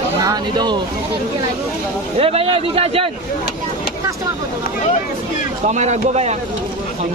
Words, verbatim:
Nah, itu. Eh, Baya, dikasih. Kamera gua, Baya.